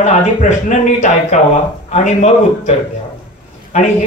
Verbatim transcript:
आधी प्रश्न नीट ऐकावा आणि मग उत्तर द्यावं आणि